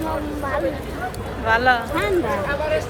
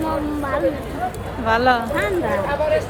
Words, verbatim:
ভালো